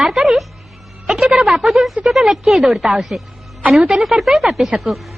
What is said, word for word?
કરીશ એટલે તારા બાપુજી સુધી તો નક્કી દોડતા આવશે અને હું તેને સરપ્રાઈઝ આપી શકું.